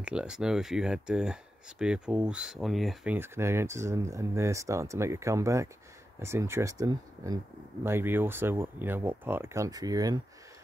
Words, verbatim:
Let us know if you had uh, spear pulls on your Phoenix Canariensis and, and they're starting to make a comeback. That's interesting, and maybe also what you know what part of the country you're in.